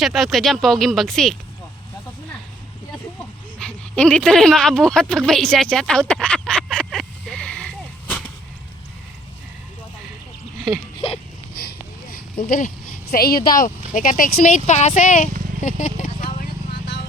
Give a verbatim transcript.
Shout out ka dyan, Poging Bagsik. Oh, shout out mo na. Hindi tuloy makabuhat pag may isa shout out. Sa iyo daw. May ka-textmate pa kasi.